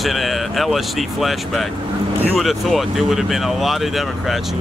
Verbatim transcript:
In a L S D flashback, you would have thought there would have been a lot of Democrats who